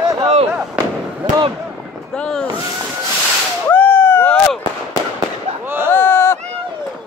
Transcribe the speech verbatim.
Whoa! Come down!